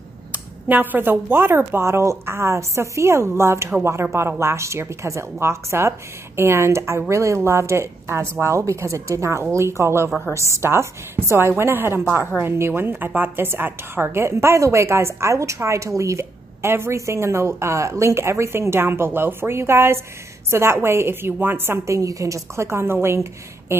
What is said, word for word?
Now for the water bottle, uh, Sophia loved her water bottle last year because it locks up, and I really loved it as well because it did not leak all over her stuff. So I went ahead and bought her a new one. I bought this at Target. And by the way, guys, I will try to leave everything in the, uh, link everything down below for you guys. So that way, if you want something, you can just click on the link and